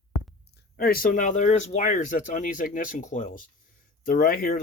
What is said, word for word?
All right, so now there's wires that's on these ignition coils. They're right here.